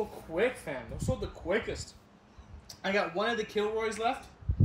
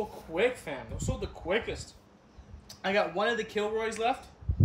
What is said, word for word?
quick, fam. Those sold the quickest. I got one of the Kilroys left.